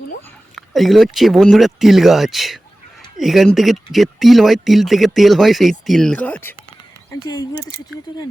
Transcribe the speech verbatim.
এইগুলো হচ্ছে বন্ধুরা তিল গাছ। এখান থেকে যে তিল হয়, তিল থেকে তেল হয়, সেই তিল গাছ। আচ্ছা এইগুলো তো ছোট ছোট কেন?